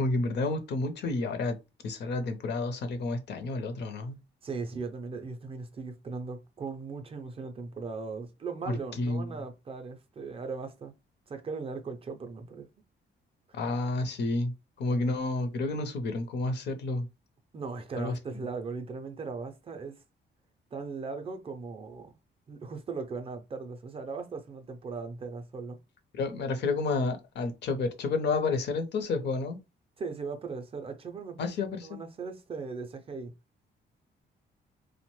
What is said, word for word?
Como que en verdad me gustó mucho y ahora quizá la temporada dos sale como este año o el otro, ¿no? Sí, sí, yo también, yo también estoy esperando con mucha emoción a temporada dos. Lo malo, Porque, no van a adaptar este Arabasta. Sacar el arco Chopper, me parece. ah, sí, como que no, creo que no supieron cómo hacerlo. No, es que Algo Arabasta es así. largo. Literalmente Arabasta es tan largo como justo lo que van a adaptar de eso. O sea, Arabasta es una temporada entera solo. Pero me refiero como a- al Chopper. Chopper no va a aparecer entonces, pues, ¿no? Sí, sí va a aparecer. A Chopper me Ah, sí parece va a que lo van aparecer. a hacer este de C G I.